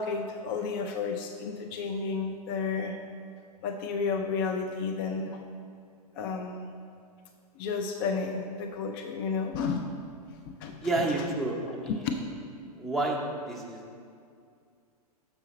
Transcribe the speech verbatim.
allocate all the efforts into changing their material reality than um, just spanning the culture, you know? Yeah, you're true. I mean, why this is